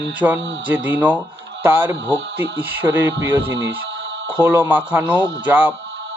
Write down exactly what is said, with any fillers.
কিঞ্চন যে দীন, তার ভক্তি ঈশ্বরের প্রিয় জিনিস। খোল মাখানো যা